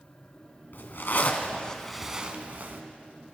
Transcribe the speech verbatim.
(no speech)